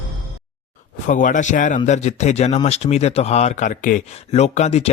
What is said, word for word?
ਫਗਵਾੜਾ ਸ਼ਹਿਰ ਅੰਦਰ ਜਿੱਥੇ ਜਨਮ ਅਸ਼ਟਮੀ ਦੇ ਤਿਉਹਾਰ ਕਰਕੇ ਲੋਕਾਂ ਦੀ